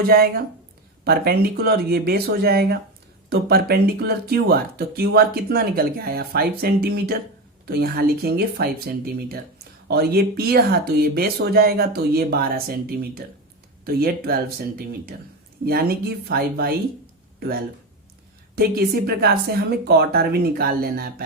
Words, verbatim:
हो जाएगा, परपेंडिकुलर ये बेस हो जाएगा, तो परपेंडिकुलर क्यू आर, तो क्यू आर कितना निकल के आया फाइव सेंटीमीटर, तो यहाँ लिखेंगे फाइव सेंटीमीटर। और ये पी रहा तो ये बेस हो जाएगा, तो ये बारह सेंटीमीटर, तो ये ट्वेल्व सेंटीमीटर, यानी कि फाइव बाई ट्वेल्व। ठीक इसी प्रकार से हमें कॉट आर भी निकाल लेना है।